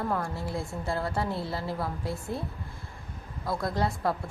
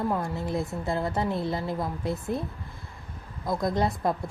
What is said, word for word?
morning లేచిన తర్వాత నీళ్ళన్నీ పంపేసి ఒక గ్లాస్ పప్పు